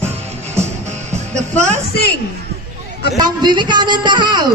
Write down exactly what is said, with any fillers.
The first thing from Vivekananda House.